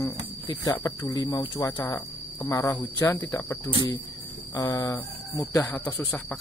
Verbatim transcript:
tidak peduli mau cuaca kemarau hujan, tidak peduli uh, mudah atau susah pakai